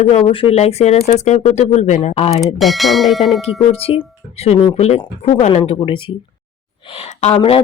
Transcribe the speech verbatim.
অবশ্যই like share আর subscribe করতে ভুলবে না। আর দেখো আমরা এখানে কি করছি, সুইমিং পুলে খুব আনন্দ করেছি আমরা।